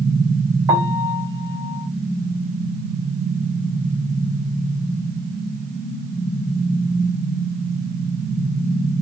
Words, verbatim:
(no speech)